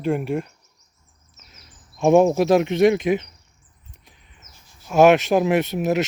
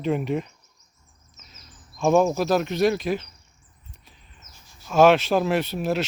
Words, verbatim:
döndü. Hava o kadar güzel ki ağaçlar mevsimleri